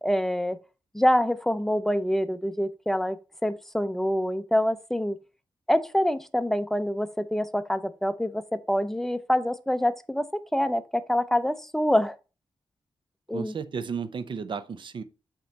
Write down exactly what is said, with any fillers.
eh, já reformou o banheiro do jeito que ela sempre sonhou. Então, assim, é diferente também quando você tem a sua casa própria e você pode fazer os projetos que você quer, né, porque aquela casa é sua. Com E certeza, e não tem que lidar com sim.